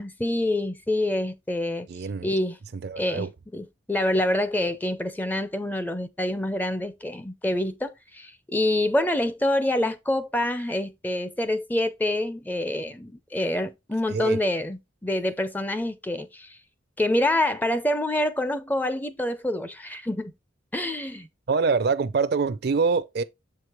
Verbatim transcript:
Sí, sí, este, Y en y Santiago eh, Bernabéu. y la, ver- la verdad que, que impresionante, es uno de los estadios más grandes que, que he visto. Y bueno, la historia, las copas, este, C R siete, eh, eh, un montón Sí, de, de, de personajes que, que, mira, para ser mujer conozco alguito de fútbol. no, la verdad comparto contigo. eh,